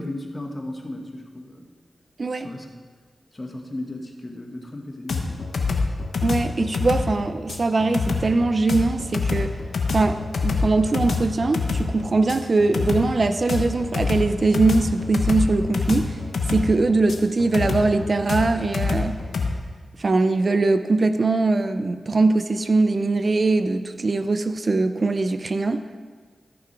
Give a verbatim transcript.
Il y a une super intervention là-dessus, je trouve. Ouais. Sur la, sur la sortie médiatique de, de Trump et Zelensky. Ouais, et tu vois, ça pareil, c'est tellement gênant, c'est que pendant tout l'entretien, tu comprends bien que vraiment la seule raison pour laquelle les États-Unis se positionnent sur le conflit, c'est que eux, de l'autre côté, ils veulent avoir les terres rares et euh, enfin, ils veulent complètement euh, prendre possession des minerais et de toutes les ressources qu'ont les Ukrainiens.